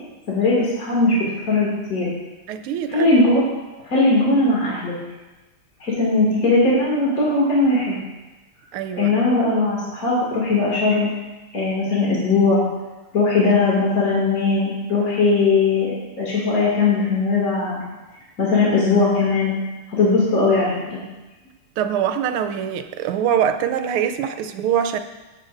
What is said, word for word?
سفرية الصحاب مش بتتكرر كتير. اكيد خلي ايوه. الجو خلي الجونة مع أهلك، بحيث إن انت كده كده بتروحوا مكان واحد. ايوه إنما بقى مع الصحاب روحي بقى شرم، آه مثلا أسبوع، روحي دهب مثلا يومين، روحي شوفوا أي كامب في النويبع مثلا أسبوع كمان، هتتبسطوا أوي على فكرة. طب هو احنا لو يعني هو وقتنا اللي هيسمح اسبوع عشان